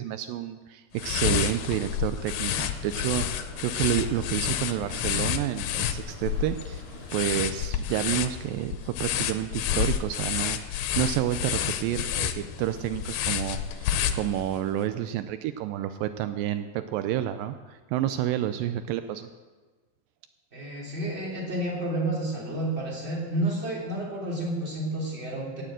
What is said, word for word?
me hace un excelente director técnico. De hecho, creo que lo, lo que hizo con el Barcelona en el sextete, pues ya vimos que fue prácticamente histórico. O sea, no, no se ha vuelto a repetir directores técnicos como, como lo es Luis Enrique y como lo fue también Pep Guardiola, ¿no? No, no sabía lo de su hija. ¿Qué le pasó? Eh, sí, ella tenía problemas de salud al parecer. No estoy, no recuerdo al cien por ciento si era un